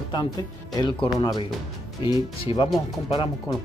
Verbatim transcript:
importante es el coronavirus. Y si vamos, comparamos con los